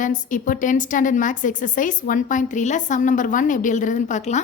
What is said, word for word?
Friends, இப்போ tenth standard maths exercise one point three ல sum number one எப்படி எழுதுறதுன்னு பார்க்கலாம்.